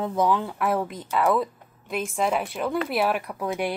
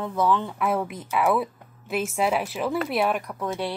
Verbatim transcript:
how long I will be out. They said I should only be out a couple of days.